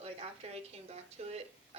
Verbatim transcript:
like after I came back to it,